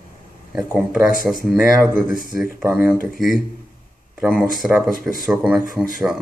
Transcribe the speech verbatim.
é comprar essas merdas desses equipamentos aqui pra mostrar pras pessoas como é que funciona.